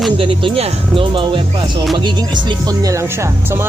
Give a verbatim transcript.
yung ganito niya, no, ma-wear pa. So magiging slip-on niya lang siya. So mga